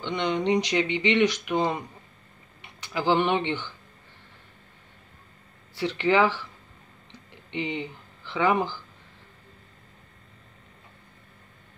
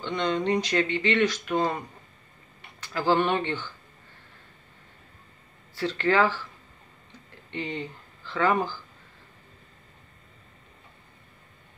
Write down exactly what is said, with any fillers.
Нынче объявили, что во многих церквях и храмах